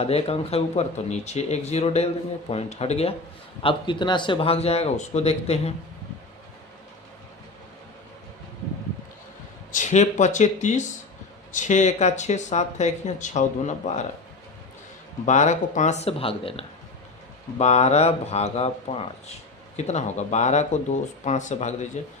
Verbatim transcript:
ज़्यादा एक अंक है ऊपर तो नीचे एक जीरो डाल देंगे, पॉइंट हट गया। अब कितना से भाग जाएगा उसको देखते हैं। छः पचे तीस, छः एका छः, सात है कि छः दूना बारह, बारह को पाँच से भाग देना, बारह भागा पाँच कितना होगा, बारह को दो पाँच से भाग दीजिए